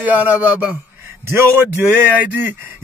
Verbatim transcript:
yana baba. Ndio audio ye I D